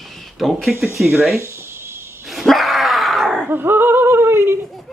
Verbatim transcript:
Don't kick the tigre.